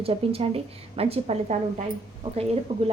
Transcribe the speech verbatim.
జపించండి, మంచి ఫలితాలు ఉంటాయి. ఒక ఎరుపు గులాబీ